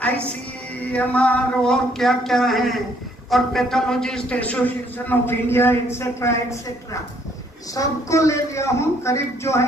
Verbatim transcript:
ICMR और क्या क्या है, और pathologist association of India etcetera etcetera सबको ले लिया हूँ। करीब जो है